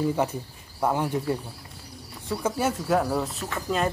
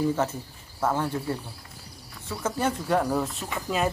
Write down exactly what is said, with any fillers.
ini tadi tak lanjutkan. Suketnya juga loh, suketnya